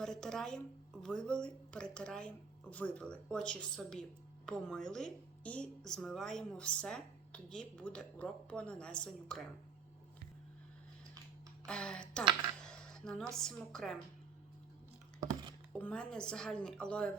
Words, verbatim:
Перетираємо, вивели, перетираємо, вивели. Очі собі помили і змиваємо все, тоді буде урок по нанесенню крему. Е, так, наносимо крем. У мене загальний алоє